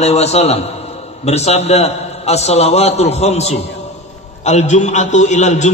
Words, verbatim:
alaihi wasallam bersabda, as-salawatul khamsu al-jum'atu ilal jum'ah